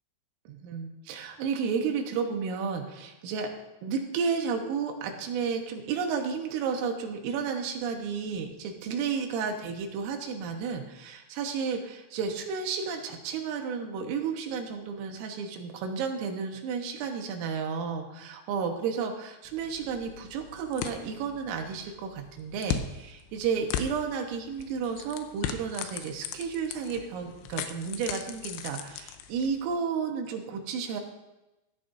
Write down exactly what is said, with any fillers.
음. 아니 이렇게 얘기를 들어보면 이제 늦게 자고 아침에 좀 일어나기 힘들어서 좀 일어나는 시간이 이제 딜레이가 되기도 하지만은 사실 이제 수면 시간 자체만으로는 뭐 일곱 시간 정도면 사실 좀 권장되는 수면 시간이잖아요. 어 그래서 수면 시간이 부족하거나 이거는 아니실 것 같은데 이제 일어나기 힘들어서 못 일어나서 이제 스케줄상의 변 그러니까 좀 문제가 생긴다. 이거는 좀 고치셔야